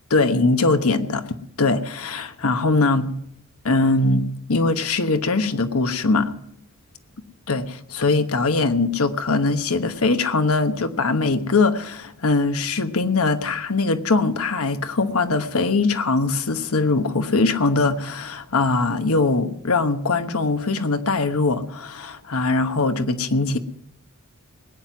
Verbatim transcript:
对，营救点的，对。然后呢，嗯，因为这是一个真实的故事嘛。对，所以导演就可能写的非常的，就把每个嗯士兵的他那个状态刻画的非常丝丝入扣，非常的啊、又让观众非常的带入啊，然后这个情节。